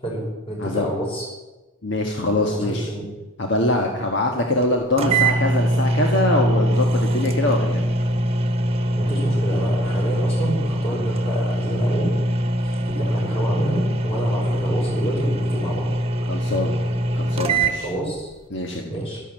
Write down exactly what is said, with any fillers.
نتفق واتس. ماشي خلاص ماشي، هبلغك هبعت لك كده اقول لك ضامن الساعه كذا للساعه كذا ونظبط الدنيا كده وهكذا. مفيش مشكله بقى حاليا اصلا اختار لك بقى الاول اللي احنا هنروح عليه وانا هعرف اتواصل دلوقتي ونتفق مع بعض. خلصانه خلصانه ماشي خلاص ماشي ماشي.